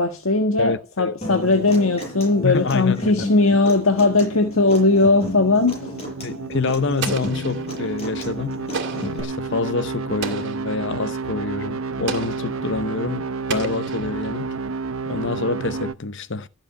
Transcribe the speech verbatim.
Başlayınca Evet. sab- sabredemiyorsun. Böyle tam Aynen. pişmiyor, daha da kötü oluyor falan. E, Pilavda mesela onu çok e, yaşadım. İşte fazla su koyuyorum veya az koyuyorum. Oranı tutturamıyorum. Berbat oluyor yemek. Ondan sonra pes ettim işte.